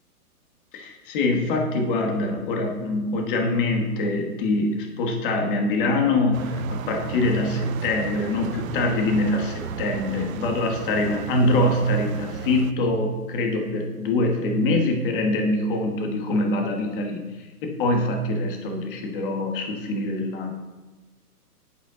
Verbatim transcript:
Sì, infatti guarda, ora mh, ho già in mente di spostarmi a Milano a partire da settembre, non più tardi di metà settembre. Vado a stare in- andrò a stare in affitto, credo per due o tre mesi per rendermi conto di come va la vita lì e poi infatti il resto lo deciderò sul finire dell'anno.